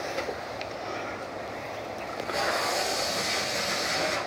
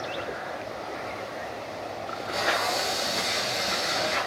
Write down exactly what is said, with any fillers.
(no speech)